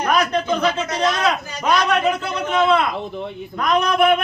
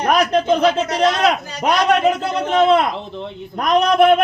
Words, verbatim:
last ತೋರ್ಸಕತ್ತೀರಿ ಅಂದ್ರ ಬಾಬಾ ಬಡ್ಕೊಂಬಂತ ನಾವ ಮಾವ ಬಾಬಾ